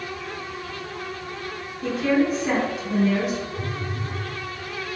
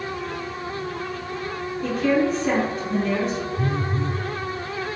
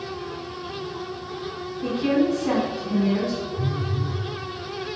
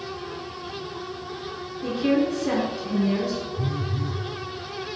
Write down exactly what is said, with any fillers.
He carried the sack to the nearest